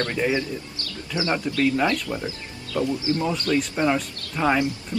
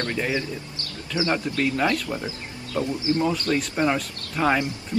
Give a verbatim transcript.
every day. It, it turned out to be nice weather, but we mostly spent our time